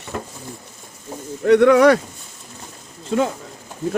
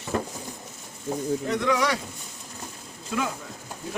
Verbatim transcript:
Eh, terus, eh. Suno.